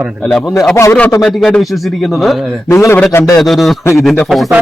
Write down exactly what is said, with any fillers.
അല്ല, അപ്പൊ അപ്പൊ അവർ ഓട്ടോമാറ്റിക് ആയിട്ട് വിശ്വസിച്ചിരിക്കുന്നത് നിങ്ങൾ ഇവിടെ കണ്ട ഏതൊരു ഇതിന്റെ ഫോട്ടോ